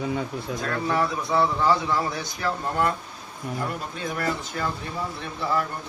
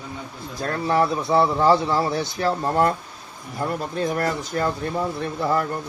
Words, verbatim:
जगन्नाथ प्रसाद राज नामधेयस्य मम धर्मपत्नी समेत श्रीमान श्रीमतः